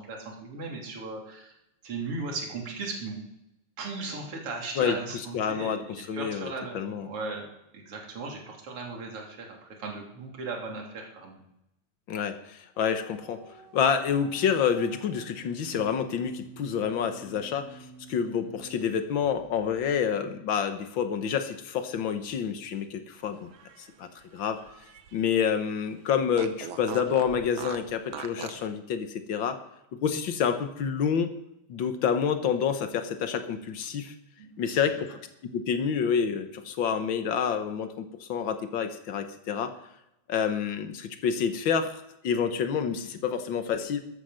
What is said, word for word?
place entre guillemets, mais sur, heu, Temu, ouais, c'est compliqué ce qui nous pousse en fait à acheter Ouais, à il te pousse l'instant carrément à T te et j'ai peur de consommer, faire ouais, la ma totalement. ouais, exactement, j'ai peur de faire la mauvaise affaire après, enfin de louper la bonne affaire, pardon. Ouais, ouais, je comprends. Bah et au pire, heu, beh, du coup, de ce que tu me dis, c'est vraiment Temu qui te pousse vraiment à ces achats. Parce que bon, pour ce qui est des vêtements, en vrai, heu, bah, des fois, bon, déjà, c'est forcément utile. Je me suis aimé quelques fois, bon, bah, c'est pas très grave. Mais hem, comme, heu, tu passes d'abord en magasin et qu'après tu recherches sur Vinted et cetera, le processus est un peu plus long, donc tu as moins tendance à faire cet achat compulsif. Mais c'est vrai que pour ce qui est de Temu, oui, heu, tu reçois un mail: «Ah, moins trente ratez pas» et cetera et cetera. Hem, ce que tu peux essayer de faire, éventuellement, même si c'est pas forcément facile